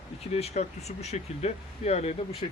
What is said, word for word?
İkili eş kaktüsü bu şekilde. Diğerleri de bu şekilde.